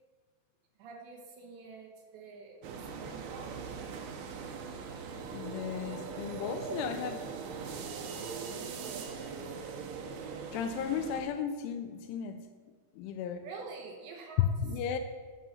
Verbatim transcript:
Have you seen the the spin balls? No, I haven't. Transformers, I haven't seen seen it either. Really? You have to see yeah. it.